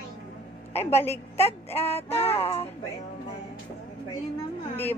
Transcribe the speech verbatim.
Ay, baligtad ata. Mabait na eh. Mabait. Hindi naman. Hindi